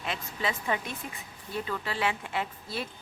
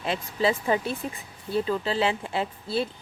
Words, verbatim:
x plus thirty six, ये total length x, ये